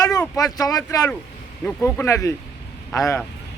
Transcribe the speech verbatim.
పది సంవత్సరాలు నువ్వు కూకున్నది